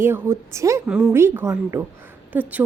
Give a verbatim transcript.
এ হচ্ছে মুড়ি ঘন্ট। তো